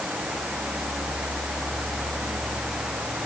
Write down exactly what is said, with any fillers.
(no speech)